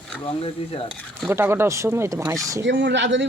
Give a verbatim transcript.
গোটা গোটা শুনুই তো ভাসছি যেমন রাধুনি